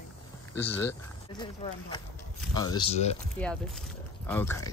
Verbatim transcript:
This is it? This is where I'm talking about. Oh, this is it? Yeah, this is it. Okay.